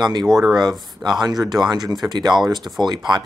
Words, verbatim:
on the order of one hundred to one hundred fifty dollars to fully populate.